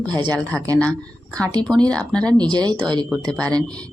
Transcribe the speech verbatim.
ভেজাল থাকে না। খাঁটি পনির আপনারা নিজেরাই তৈরি করতে পারেন।